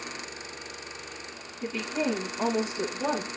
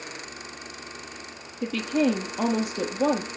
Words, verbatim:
It became, almost at once,